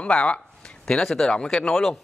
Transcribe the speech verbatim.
bấm vào á thì nó sẽ tự động nó kết nối luôn.